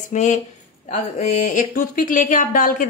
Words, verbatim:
इसमें एक टूथपिक लेके आप डाल के